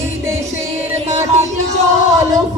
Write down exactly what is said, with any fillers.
দেশের মাটি জল